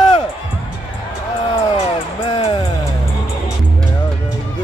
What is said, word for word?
Oh, man.